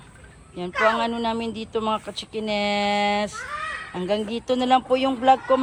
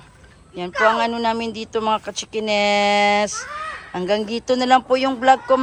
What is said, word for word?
Yan po ang ano namin dito mga kachikines. Hanggang dito na lang po yung vlog ko.